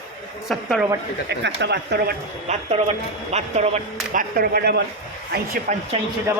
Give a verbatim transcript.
सत्तर ओव्हर, एकाहत्तर, बहात्तर ओव्हर, बहात्तर ओव्हर, बहात्तर ओव्हर, बहात्तर ओव्हर डबल, ऐंशी पंच्याऐंशी डबल.